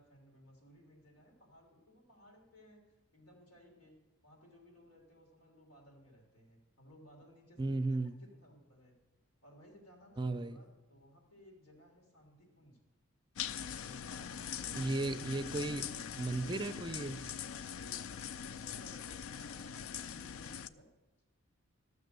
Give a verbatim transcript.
खंड में मसूरी में एक जगह है पहाड़, वो पहाड़ पे एकदम ऊंचाई पे, वहाँ पे जो भी लोग रहते हैं वो समझ लो बादल में रहते हैं। हम लोग बादल नीचे से हम्म देखते हैं ना हम्म। कितना ऊपर है। और भाई जब जाता था हाँ भाई। ना तो वहाँ पे एक जगह है शांति कुंज। ये ये कोई मंदिर है कोई ये? हाँ, मंदिर है।